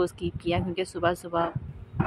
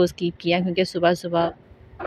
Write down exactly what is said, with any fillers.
skip किया क्योंकि सुबह सुबह